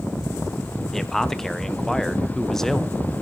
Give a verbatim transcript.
The apothecary inquired who was ill.